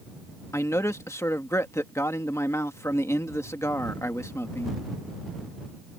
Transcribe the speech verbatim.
I noticed a sort of grit that got into my mouth from the end of the cigar I was smoking.